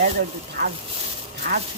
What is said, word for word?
애들도 다, 다